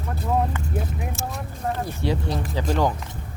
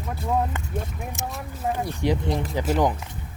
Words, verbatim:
มาทอนเสียบเพลงตอนนะเสียบเพลงอย่าไปลอง